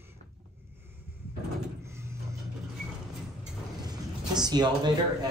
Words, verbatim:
Kiss the elevator